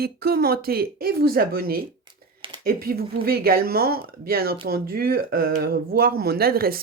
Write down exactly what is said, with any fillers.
commenter et vous abonner. Et puis, vous pouvez également, bien entendu, euh, voir mon adresse